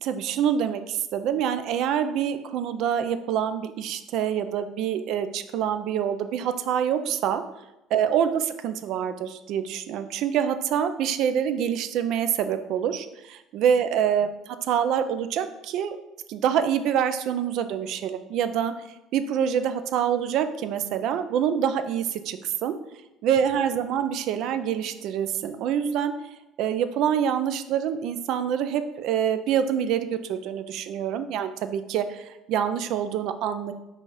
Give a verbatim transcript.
Tabii, şunu demek istedim, yani, eğer bir konuda yapılan bir işte ya da bir, eee, çıkılan bir yolda bir hata yoksa, eee, orada sıkıntı vardır diye düşünüyorum. Çünkü hata bir şeyleri geliştirmeye sebep olur ve, eee, hatalar olacak ki daha iyi bir versiyonumuza dönüşelim ya da bir projede hata olacak ki mesela bunun daha iyisi çıksın ve her zaman bir şeyler geliştirilsin. O yüzden, eee, yapılan yanlışların insanları hep, eee, bir adım ileri götürdüğünü düşünüyorum. Yani, tabii ki yanlış olduğunu anlık